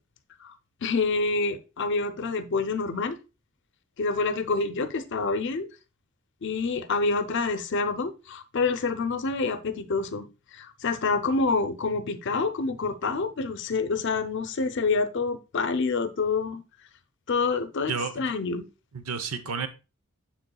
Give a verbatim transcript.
Eh, había otra de pollo normal, que esa fue la que cogí yo, que estaba bien. Y había otra de cerdo, pero el cerdo no se veía apetitoso. O sea, estaba como, como picado, como cortado, pero se, o sea, no sé, se veía todo pálido, todo, todo, todo Yo, extraño. yo sí con el